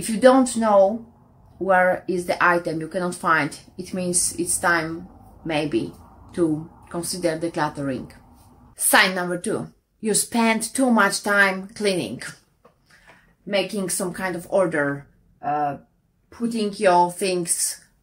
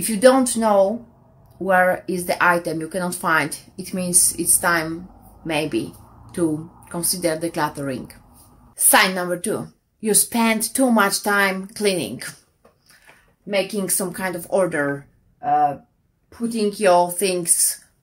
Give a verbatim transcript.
If you don't know where is the item you cannot find, it means it's time maybe to consider decluttering. Sign number two. You spend too much time cleaning, making some kind of order, uh, putting your things